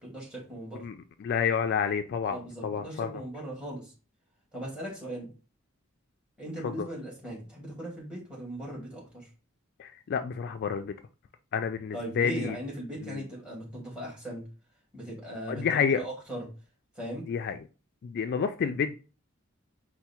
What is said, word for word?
تقدرش تاكله من بره. م- لا يعلى عليه اه طبعا بالظبط، ما طبعا تقدرش تاكله طبعا. من بره خالص. طب اسالك سؤال، انت اتفضل. بالنسبه للاسماك تحب تاكلها في البيت ولا من بره البيت اكتر؟ لا بصراحة بره البيت أكتر. أنا طيب بالنسبة ليه؟ مع لي ان في البيت يعني م- بتبقى متنضفه احسن، بتبقى دي متبله حقيقة. اكتر، فاهم؟ دي حقيقة. دي نظافة البيت